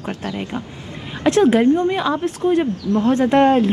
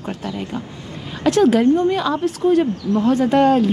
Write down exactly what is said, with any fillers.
करता रहेगा। अच्छा, गर्मियों में आप इसको जब बहुत ज़्यादा